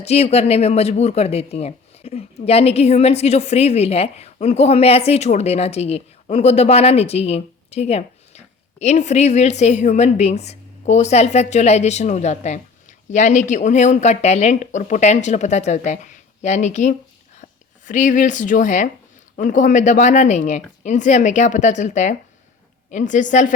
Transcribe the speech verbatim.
Achieve करने में मजबूर कर देती हैं। यानी कि ह्यूमंस की जो फ्री विल है उनको हमें ऐसे ही छोड़ देना चाहिए, उनको दबाना नहीं चाहिए, ठीक है। In free will say human beings को सेल्फ एक्चुअलाइजेशन हो जाता है, यानी कि उन्हें उनका टैलेंट और पोटेंशियल पता चलता है। यानी कि फ्री विल्स जो हैं उनको हमें दबाना नहीं है, इनसे हमें क्या पता चलता है, इनसे सेल्फ